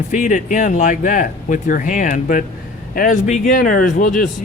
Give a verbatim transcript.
feed it in like that with your hand, but as beginners, we'll just